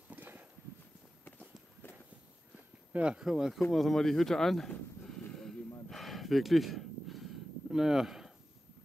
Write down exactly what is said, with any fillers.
Ja, guck mal, gucken wir uns mal die Hütte an. Wirklich, naja,